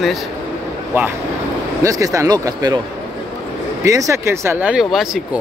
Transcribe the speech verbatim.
Wow, no es que están locas, pero piensa que el salario básico